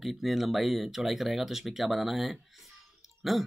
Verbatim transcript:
कितनी लंबाई चौड़ाई का रहेगा तो इसमें क्या बनाना है ना।